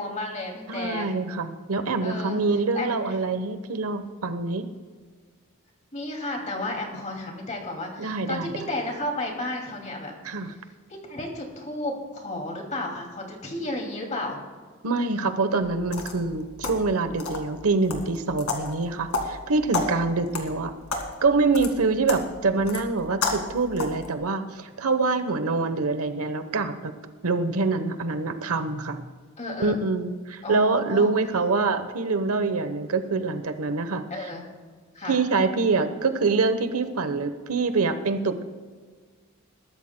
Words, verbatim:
พอมากเลยอะพี่ใช่แต่ค่ะแล้วแอมเออล่ะคะมีเรื่องแอมเล่าอะไรให้พี่เล่าฟังไหมมีค่ะแต่ว่าแอมขอถามพี่แต่ก่อนว่าได้ได้ตอนที่พี่แต่จะเข้าไปบ้านเขาเนี่ยแบบค่ะพี่แต่ได้จุดธูปขอหรือเปล่าคะขอเจ้าที่อะไรอย่างนี้หรือเปล่าไม่ค่ะเพราะตอนนั้นมันคือช่วงเวลาดึกแล้วตีหนึ่งตีสองอย่างนี้ค่ะพี่ถึงกลางดึกแล้วอ่ะก็ไม่มีฟิลที่แบบจะมานั่งแบบว่าจุดธูปหรืออะไรแต่ว่าถ้าไหว้หัวนอนหรืออะไรเงี้ยแล้วกราบแบบลงแค่นั้นน่ะอันนั้นน่ะทำค่ะ เออเอออืมอืมอ๋อแล้วรู้ไหมคะว่าพี่ลืมเล่าอีกอย่างหนึ่งก็คือหลังจากนั้นนะคะเออค่ะพี่ชายพี่อ่ะก็คือเรื่องที่พี่ฝันเลยพี่ไปอยากเป็นตุก